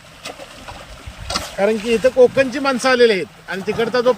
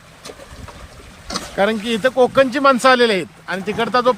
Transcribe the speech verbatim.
कारण की इथं कोकणची माणसं आलेली आहेत आणि तिकडचा जो